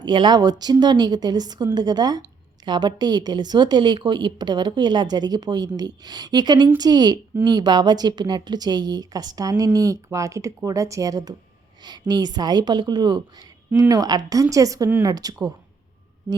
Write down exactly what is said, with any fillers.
ఎలా వచ్చిందో నీకు తెలుసుకుంది కదా, కాబట్టి తెలుసో తెలియకో ఇప్పటి వరకు ఇలా జరిగిపోయింది. ఇక నుంచి నీ బాబా చెప్పినట్లు చేయి, కష్టాన్ని నీ వాకిటి కూడా చేరదు. నీ సాయి పలుకులు నిన్ను అర్థం చేసుకుని నడుచుకో.